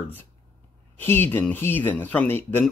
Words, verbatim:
Heathen, heathen. It's from the, the